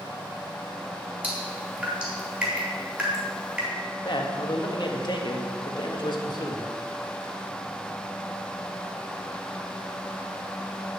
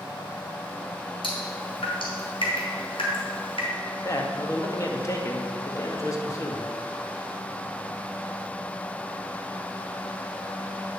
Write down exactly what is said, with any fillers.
That, although nothing had been taken, the plant was consumed.